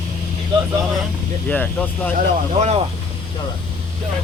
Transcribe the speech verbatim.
You got some? Yeah. Just like that. No, no. Sure.